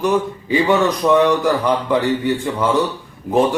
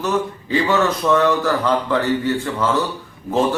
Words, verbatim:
এবারও সহায়তার হাত বাড়িয়ে দিয়েছে ভারত। গত